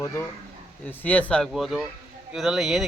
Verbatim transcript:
C S ಆಗ್ಬೋದು, ಇವರೆಲ್ಲ ಏನಕ್ಕೆ